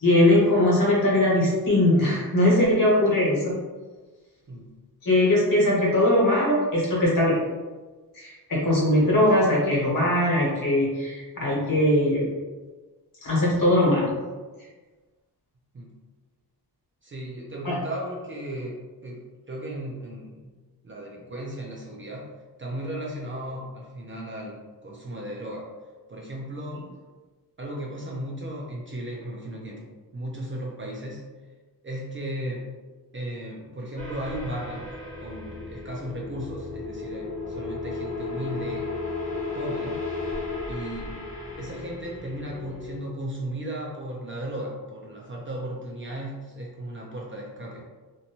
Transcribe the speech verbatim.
tienen como esa mentalidad distinta. No sé si a ella ocurre eso, que ellos piensan que todo lo malo es lo que está bien. Hay que consumir drogas, hay que robar, hay que, hay que hacer todo lo malo. Sí, yo te preguntaba porque eh, creo que en, en la delincuencia, en la seguridad, está muy relacionado al final al consumo de droga. Por ejemplo, algo que pasa mucho en Chile, me imagino que en muchos otros países, es que, eh, por ejemplo, hay un barrio con escasos recursos, es decir, hay- solamente hay gente humilde, pobre, y esa gente termina con- siendo consumida por la droga, por la falta de oportunidades, es como una puerta de escape.